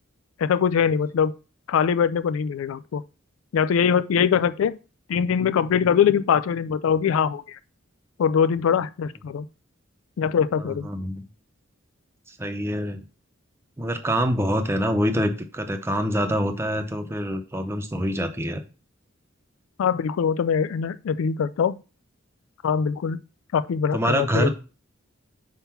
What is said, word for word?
ऐसा कुछ है नहीं, मतलब खाली बैठने को नहीं मिलेगा आपको। या तो यही हो- यही कर सकते हैं, तीन दिन में कंप्लीट कर दो लेकिन पांचवें दिन बताओ कि हाँ हो गया, और दो दिन थोड़ा रेस्ट करो, या तो ऐसा हाँ करो। हाँ, सही है। मगर काम बहुत है ना, वही तो एक दिक्कत है, काम ज्यादा होता है तो फिर प्रॉब्लम्स तो हो ही जाती है। हाँ बिल्कुल, वो तो मैं एग्री करता हूँ। काम बिल्कुल काफी बड़ा तुम्हारा बढ़ाती है। घर